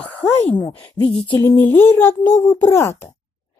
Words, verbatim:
Хайму, видите ли, милей родного брата.